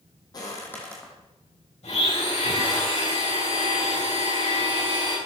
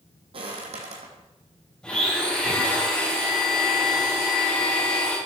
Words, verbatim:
(no speech)